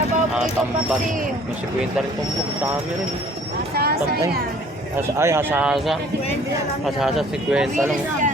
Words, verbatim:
Ah, tamban. May sikwenta rin pong book. Dami rin. Asa-asa yan. Ay, asa-asa. Asa-asa, sikwenta lang.